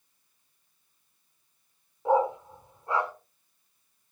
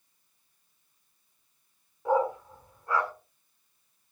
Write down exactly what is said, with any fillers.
(no speech)